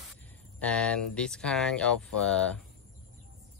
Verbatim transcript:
And this kind of uh,